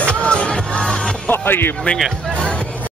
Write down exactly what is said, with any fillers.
Oh, you minger.